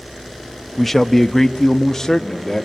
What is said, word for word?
We shall be a great deal more certain of that